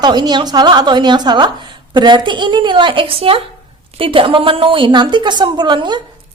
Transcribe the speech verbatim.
atau ini yang salah atau ini yang salah, berarti ini nilai X-nya tidak memenuhi. Nanti kesimpulannya